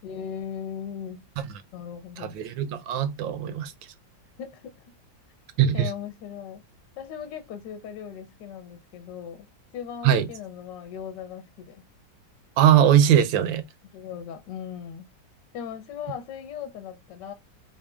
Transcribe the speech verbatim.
えー、多分なるほど。食べれるかなとは思いますけど。えー、面白い。私も結構中華料理好きなんですけど、一番好はい。きなのは餃子が好きです。ああ、美味しいですよね。水餃子。うん。でも私は水餃子だったら、